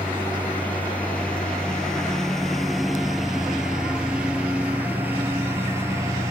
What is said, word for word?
(no speech)